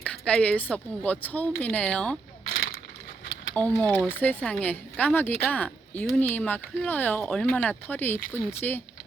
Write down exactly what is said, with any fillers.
가까이에서 본 거 처음이네요. 어머 세상에, 까마귀가 윤이 막 흘러요. 얼마나 털이 이쁜지.